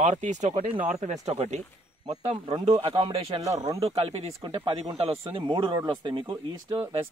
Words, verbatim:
North east ఒకటి, north west ఒకటి, మొత్తం రెండు అకామిడేషన్ లో రెండు కలిపి తీసుకుంటే పది గుంటలు వస్తుంది. మూడు రోడ్లు వస్తాయి మీకు, ఈస్ట్ వెస్ట్